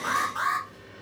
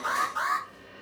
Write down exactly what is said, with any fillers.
(no speech)